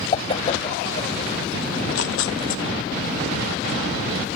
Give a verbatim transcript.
(no speech)